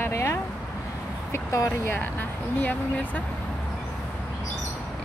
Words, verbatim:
area Victoria. Nah ini ya pemirsa,